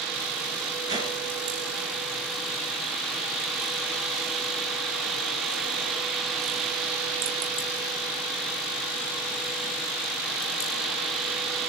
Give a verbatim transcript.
(no speech)